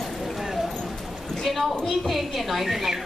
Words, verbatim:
You know, we take the anointing like